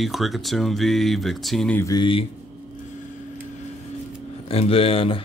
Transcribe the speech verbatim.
Kricketune V, Victini V, and then